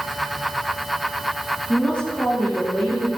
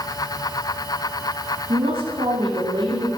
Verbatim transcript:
You must call me the lady